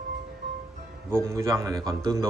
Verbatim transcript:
Vùng cái gioăng này còn tương đối